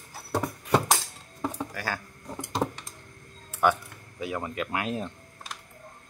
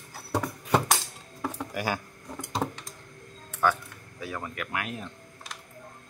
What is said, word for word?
đây ha. Rồi bây giờ mình kẹp máy nha.